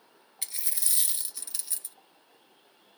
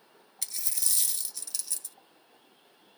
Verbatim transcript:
(no speech)